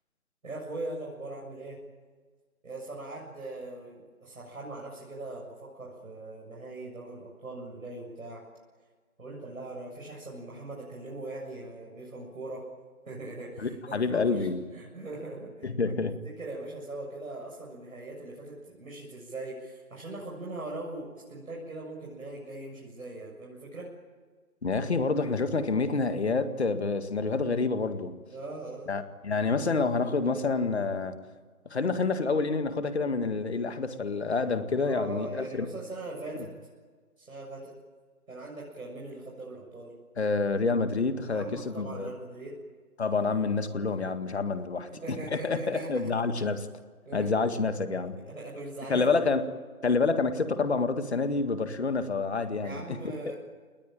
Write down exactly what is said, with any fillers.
يا اخويا، إيه الاخبار؟ عامل ايه؟ يا أصل انا قاعد آه، سرحان مع نفسي كده بفكر في نهائي دوري الابطال اللي جاي وبتاع. قلت لا، انا مفيش احسن من محمد اكلمه، يعني آه، بيفهم كوره. حبيب حبيب قلبي. ونفتكر يا باشا سوا كده اصلا النهائيات اللي فاتت مشيت ازاي، عشان ناخد منها ولو استنتاج كده ممكن النهائي الجاي يمشي ازاي. يعني فاهم الفكره؟ يا اخي برضه احنا شفنا كميه نهائيات بسيناريوهات غريبه برضه. اه اه. يع- يعني مثلا لو هناخد مثلا آه، خلينا خلينا في الاول يعني ناخدها كده من ال- الاحدث فالاقدم كده اه اه، يعني يعني اخر. مثلا السنه اللي فاتت السنه اللي فاتت كان عندك مين اللي خد دوري الابطال؟ آه، ريال مدريد خ- عمك كسب. طبعا ريال مدريد. طبعا عم الناس كلهم يا عم، مش عم انا لوحدي. ما تزعلش نفسك، ما تزعلش نفسك يا عم. مش خلي بالك زعلان. أنا- خلي بالك انا كسبتك اربع مرات السنه دي ببرشلونه فعادي يا يعني. عم